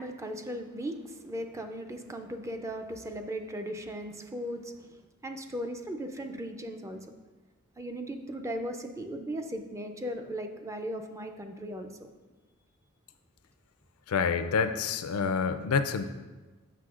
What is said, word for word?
cultural weeks where communities come together to celebrate traditions, foods, and stories from different regions also. A unity through diversity would be a signature like value of my country also. Right. That's uh, that's a